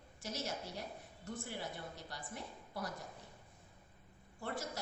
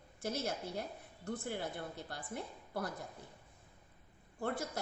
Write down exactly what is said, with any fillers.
चली जाती है, दूसरे राजाओं के पास में पहुंच जाती है। और जो